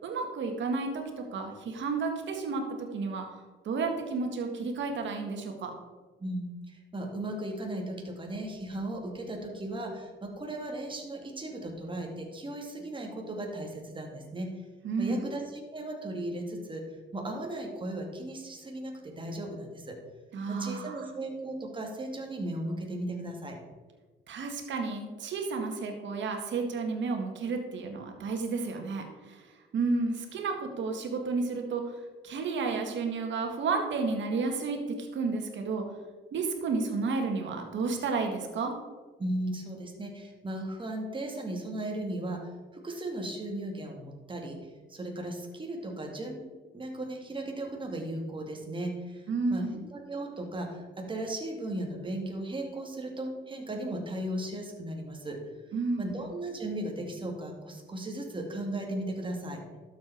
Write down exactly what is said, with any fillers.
うまくいかない時とか批判が来てしまった時には、どうやって気持ちを切り替えたらいいんでしょうか？うん。まあ、うまくいかない時とかね、批判を受けた時は、まあ、これは練習の一部と捉えて気負いすぎないことが大切なんですね。まあ、役うん。立つ意見は取り入れつつ、もう合わない声は気にしすぎなくて大丈夫なんです。まあ、小さなああ、成功とか成長に目を向けてみてください。確かに小さな成功や成長に目を向けるっていうのは大事ですよね。うん、好きなことを仕事にするとキャリアや収入が不安定になりやすいって聞くんですけど、リスクに備えるにはどうしたらいいですか？うん、そうですね。まあ、不安定さに備えるには、複数の収入源を持ったり、それからスキルとか人脈をね、広げておくのが有効ですね。うまあ、ん。副業とか新しい分野の勉強を並行すると変化にも対応しやすくなります。うまあ、どんん。な準備ができそうか、こう少しずつ考えてみてください。